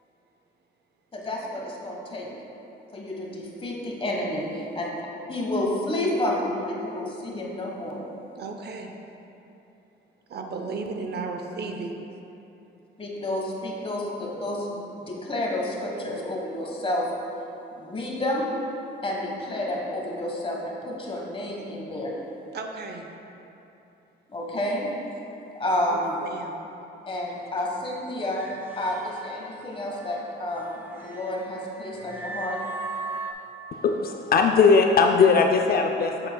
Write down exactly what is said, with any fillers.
But that's what it's going to take for you to defeat the enemy, and he will flee from you, and you will see him no more. Okay. I believe it and I receive it. Speak those, speak those, those, declare those scriptures over yourself. Read them and declare them over yourself and put your name in there. Okay. Okay? Um, and uh, Cynthia, uh, is there anything else that um, the Lord has placed on your heart? Oops, I'm good. I'm good. I just have a blessed